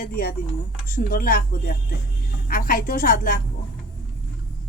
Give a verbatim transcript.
দিয়া দিব, সুন্দর লাগবো দেখতে আর খাইতেও স্বাদ লাগবো।